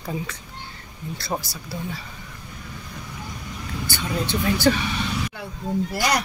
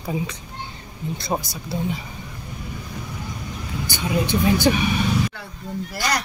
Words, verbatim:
kan min thro sak dona kan chore chu ven chu